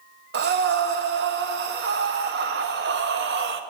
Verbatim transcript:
(no speech)